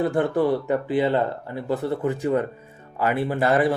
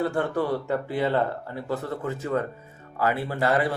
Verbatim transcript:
धरतो त्या प्रियाला आणि बसवतो खुर्चीवर आणि मग नागराज